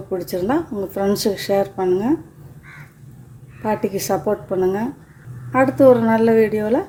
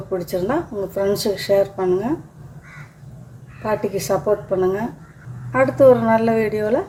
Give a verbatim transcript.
பிடிச்சிருந்தா உங்கள் ஃப்ரெண்ட்ஸுக்கு ஷேர் பண்ணுங்கள், பாட்டிக்கு சப்போர்ட் பண்ணுங்கள். அடுத்து ஒரு நல்ல வீடியோவில்